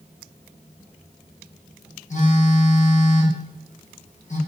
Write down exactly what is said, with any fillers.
(no speech)